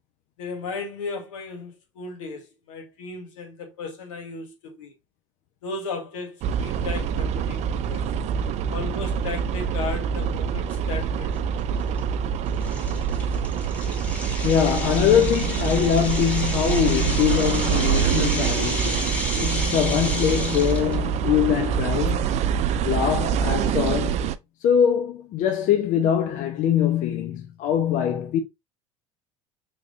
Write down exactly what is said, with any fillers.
They remind me of my school days, my dreams, and the person I used to be. Those objects feel like memory keys, almost like they guard the moments that built me. Yeah, another thing I love is how big of national park is. It's the one place where you can cry, laugh, and joy. So just sit without handling your feelings out wide.